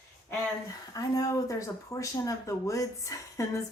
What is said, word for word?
And I know there's a portion of the woods in this